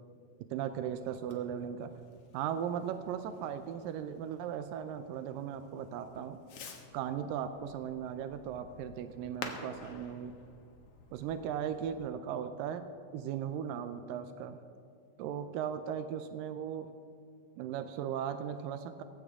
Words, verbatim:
इतना क्रेज था solo levelling का। हाँ वो मतलब थोड़ा सा फाइटिंग से रिलेटेड, मतलब ऐसा है ना थोड़ा, देखो मैं आपको बताता हूँ कहानी तो आपको समझ में आ जाएगा, तो आप फिर देखने में आपको आसानी होगी। उसमें क्या है कि एक लड़का होता है, जिन्हू नाम होता है उसका। तो क्या होता है कि उसमें वो मतलब शुरुआत में थोड़ा सा